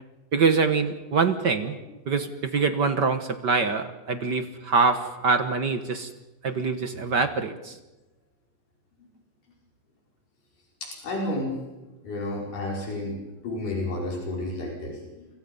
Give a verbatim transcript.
Because I mean, one thing, because if we get one wrong supplier, I believe half our money just, I believe, just evaporates. I know, you know, I have seen too many horror stories like this.